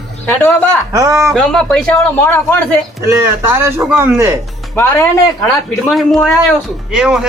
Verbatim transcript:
હેડવા બા ગામમાં પૈસા વાળો મોણો કોણ છે? એટલે તારે શું કામ છે? મારે ને ઘણા ભીડમાં હું આવ્યો છું. એવું